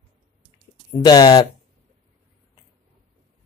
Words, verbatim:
that